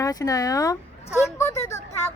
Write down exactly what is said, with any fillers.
하시나요? 킥보드도 타고